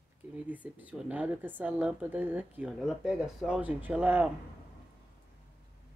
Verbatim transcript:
Fiquei meio decepcionada com essa lâmpada daqui, olha. Ela pega sol, gente, ela...